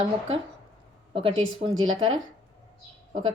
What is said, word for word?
ముక్క, ఒక tea spoon జీలకర్ర, ఒక